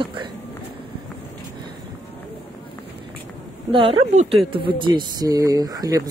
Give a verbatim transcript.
Да, работает в Одессе хлеб.